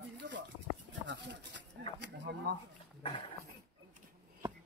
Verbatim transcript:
Muhammad.